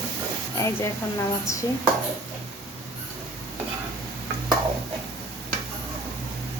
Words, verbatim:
এই যে এখন নামাচ্ছি।